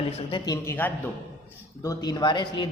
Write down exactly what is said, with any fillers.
लिख सकते हैं तीन की घात दो, दो तीन बार है इसलिए